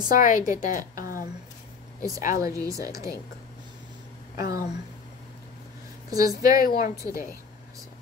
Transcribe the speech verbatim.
Sorry I did that. Um, it's allergies, I think. Um, because it's very warm today.